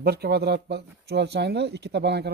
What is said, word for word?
bir kvadrat cho'lchangni ikkita balanka